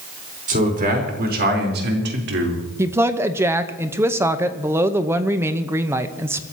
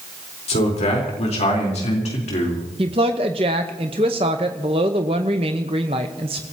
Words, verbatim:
So that which I intend to do. He plugged a jack into a socket below the one remaining green light and